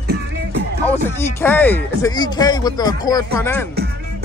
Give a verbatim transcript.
Oh, it's an E K. It's an E K with the cord front end.